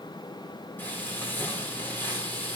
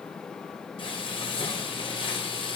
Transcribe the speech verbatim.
(no speech)